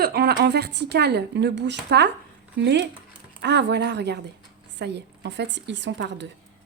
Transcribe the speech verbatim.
En, en vertical, ne bouge pas, mais... Ah, voilà, regardez. Ça y est. En fait, ils sont par deux.